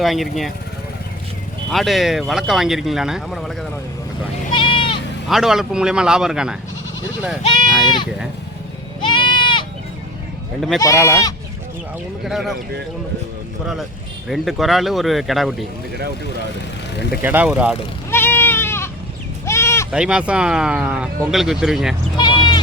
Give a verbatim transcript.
வாங்கியிருக்கீங்க? ஆடு வளர்க்க வாங்கியிருக்கீங்களாண்ணே? ஆமாண்ணா, வளர்க்க தானே வாங்கியிருக்கோம். ஆடு வளர்ப்பு மூலியமாக லாபம் இருக்காண்ணே? இருக்குண்ணே. ஆ இருக்கு. ரெண்டுமே கொராலா? ஒன்று கிடா கொராலு. ரெண்டு கொராலு ஒரு கிடா குட்டி. ரெண்டு கிடா குட்டி ஒரு ஆடு. ரெண்டு கிடா ஒரு ஆடு. தை மாதம் பொங்கலுக்கு விற்றுருவீங்க?